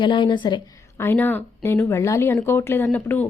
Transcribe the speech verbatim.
ఎలా అయినా సరే. అయినా నేను వెళ్ళాలి అనుకోవట్లేదు అన్నప్పుడు